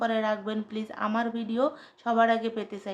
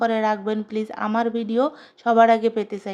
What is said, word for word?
করে রাখবেন প্লিজ। আমার ভিডিও সবার আগে পেতে চাই।